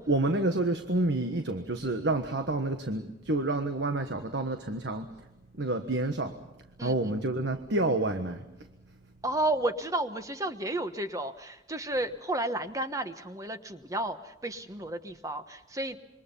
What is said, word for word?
我们那个时候就风靡一种，就是让他到那个城，就让那个外卖小哥到那个城墙那个边上，然后我们就在那吊外卖。哦，我知道，我们学校也有这种，就是后来栏杆那里成为了主要被巡逻的地方，所以